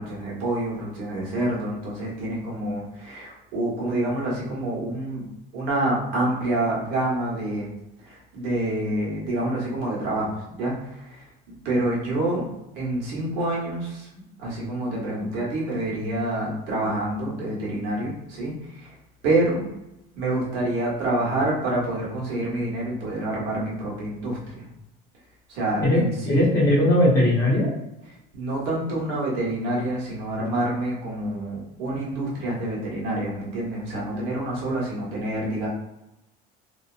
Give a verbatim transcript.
de pollo, porciones de cerdo, entonces tiene como, o como digámoslo así, como un, una amplia gama de, de, digámoslo así, como de trabajos, ¿ya? Pero yo en cinco años, así como te pregunté a ti, me vería trabajando de veterinario, ¿sí? Pero me gustaría trabajar para poder conseguir mi dinero y poder armar mi propia industria. O sea, en ¿Quieres, quieres sí, tener una veterinaria? no tanto una veterinaria, sino armarme como una industria de veterinarias, ¿me entiendes? O sea, no tener una sola, sino tener, digamos,